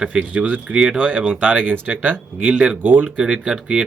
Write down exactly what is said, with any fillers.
একটা fixed deposit create হয় এবং তার এগেইনস্টে একটা গিল্ডের গোল্ড ক্রেডিট কার্ড ক্রিয়েট